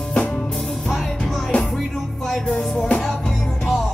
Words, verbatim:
Fight my freedom fighters wherever you are.